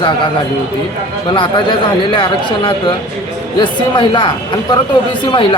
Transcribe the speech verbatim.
जागा झाली होती, पण आता ज्या झालेल्या आरक्षणात एस सी महिला आणि परत ओबीसी महिला